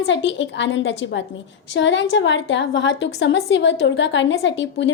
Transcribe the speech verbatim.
साठी एक आनंदाची बातमी. शहरांच्या वाढत्या वाहतूक समस्येवर तोडगा काढण्यासाठी पुणे